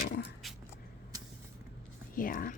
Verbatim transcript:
Yeah.